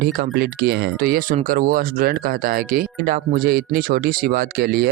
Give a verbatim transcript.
ही complete किए हैं। तो ये सुनकर वो स्टूडेंट कहता है कि आप मुझे इतनी छोटी सी बात के लिए